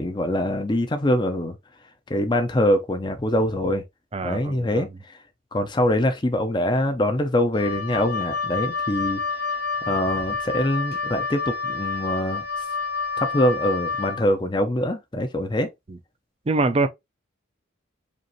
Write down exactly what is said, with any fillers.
thì gọi là đi thắp hương ở cái ban thờ của nhà cô dâu rồi. À, Đấy, như thế. vâng. Còn sau đấy là khi mà ông đã đón được dâu về đến nhà ông ạ, đấy thì ờ, sẽ lại tiếp tục ừm, ờ, thắp hương ở bàn thờ của nhà ông nữa. Đấy, kiểu như thế. Nhưng mà tôi